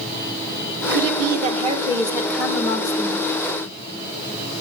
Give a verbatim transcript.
Could it be that Heracles had come amongst them?